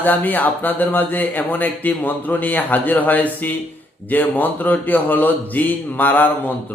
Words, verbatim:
আজ আমি আপনাদের মাঝে এমন একটি মন্ত্র নিয়ে হাজির হয়েছি যে মন্ত্রটি হলো জিন মারার মন্ত্র।